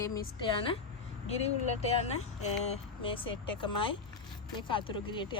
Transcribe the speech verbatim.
mister යන ගිරි උල්ලට යන මේ සෙට් එකමයි මේ කතුරු ගිරියට